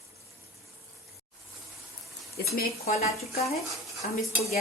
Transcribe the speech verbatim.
इसमें एक खौल आ चुका है। हम इसको